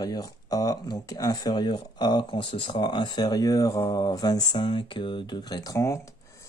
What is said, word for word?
A, donc inférieur à quand ce sera inférieur à vingt-cinq degrés trente.